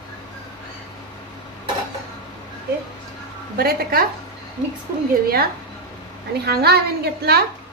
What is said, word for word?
बरं आहे का मिक्स करून घेऊया. आणि हांगा हांवें घेतला